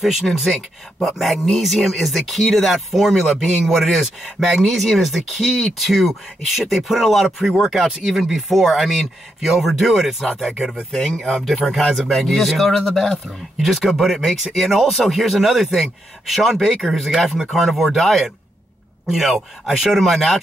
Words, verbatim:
deficient in zinc, but magnesium is the key to that formula being what it is. Magnesium is the key to, shit, they put in a lot of pre-workouts even before. I mean, if you overdo it, it's not that good of a thing. Um, different kinds of magnesium. You just go to the bathroom. You just go, but it makes it, and also here's another thing. Shawn Baker, who's the guy from the Carnivore Diet, you know, I showed him my natural